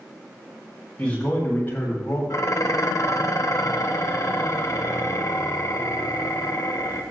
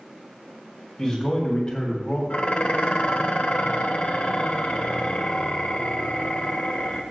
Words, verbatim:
He's going to return to Rome.